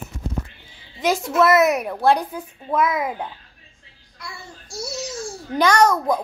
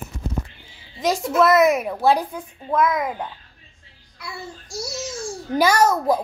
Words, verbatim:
This word. What is this word? Um, E. No.